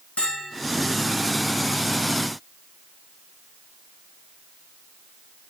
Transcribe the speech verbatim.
(no speech)